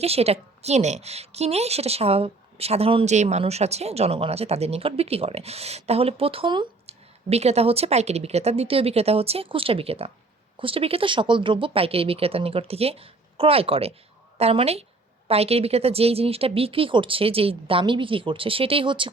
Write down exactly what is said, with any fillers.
সেটা কিনে কিনে সেটা সাধারণ যে মানুষ আছে, জনগণ আছে, তাদের নিকট বিক্রি করে। তাহলে প্রথম বিক্রেতা হচ্ছে পাইকারি বিক্রেতা, দ্বিতীয় বিক্রেতা হচ্ছে খুচরা বিক্রেতা। খুচরা বিক্রেতা সকল দ্রব্য পাইকারি বিক্রেতার নিকট থেকে ক্রয় করে। তার মানে পাইকারি বিক্রেতা যেই জিনিসটা বিক্রি করছে, যেই দামে বিক্রি করছে, সেটাই হচ্ছে